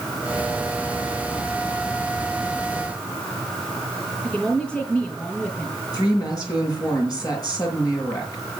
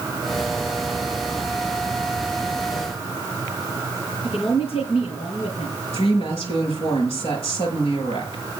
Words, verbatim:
He can only take me along with him. Three masculine forms sat suddenly erect.